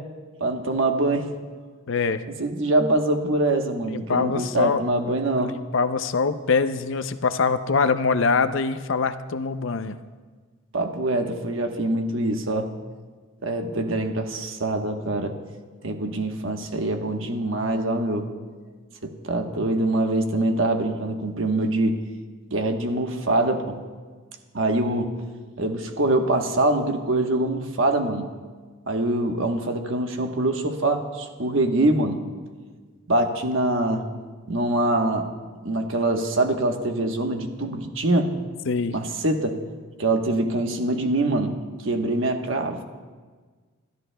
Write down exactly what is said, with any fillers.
pra não tomar banho. É. Não sei se tu já passou por essa, mano. Limpava só, tomar banho, não. Limpava só o pezinho, assim, passava toalha molhada e falar que tomou banho. Papo reto, eu já fiz muito isso, ó. É doideira engraçada, cara. Tempo de infância aí é bom demais, ó, meu. Você tá doido? Uma vez também tava brincando com um primo meu de guerra de almofada, pô. Aí o, aí o bicho correu pra sala, ele correu e jogou almofada, mano. Aí o, a almofada caiu no chão, pulou o sofá, escorreguei, mano. Bati na. numa. naquelas. Sabe aquelas T V zona de tubo que tinha? Sei. Maceta. Aquela T V caiu em cima de mim, mano. Quebrei minha crava.